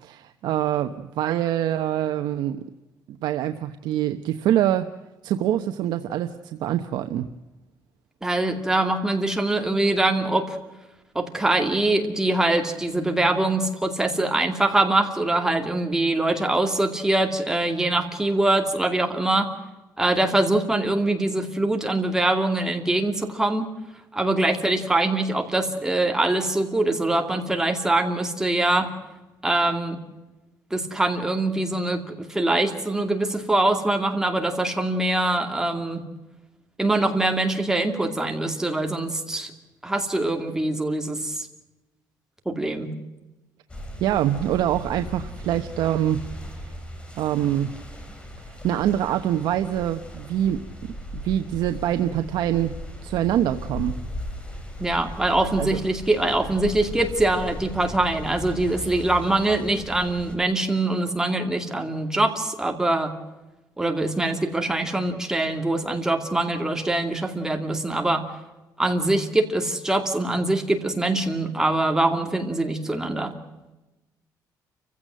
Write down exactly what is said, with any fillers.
äh, weil, äh, weil einfach die, die Fülle zu groß ist, um das alles zu beantworten. Da, da macht man sich schon irgendwie Gedanken, ob, ob K I, die halt diese Bewerbungsprozesse einfacher macht oder halt irgendwie Leute aussortiert, äh, je nach Keywords oder wie auch immer, äh, da versucht man irgendwie diese Flut an Bewerbungen entgegenzukommen. Aber gleichzeitig frage ich mich, ob das äh, alles so gut ist oder ob man vielleicht sagen müsste, ja, ähm, das kann irgendwie so eine, vielleicht so eine gewisse Vorauswahl machen, aber dass da schon mehr, ähm, immer noch mehr menschlicher Input sein müsste, weil sonst hast du irgendwie so dieses Problem. Ja, oder auch einfach vielleicht ähm, ähm, eine andere Art und Weise, wie, wie diese beiden Parteien zueinander kommen. Ja, weil offensichtlich, weil offensichtlich gibt es ja die Parteien. Also die, es mangelt nicht an Menschen und es mangelt nicht an Jobs, aber, oder ich meine, es gibt wahrscheinlich schon Stellen, wo es an Jobs mangelt oder Stellen geschaffen werden müssen, aber an sich gibt es Jobs und an sich gibt es Menschen, aber warum finden sie nicht zueinander?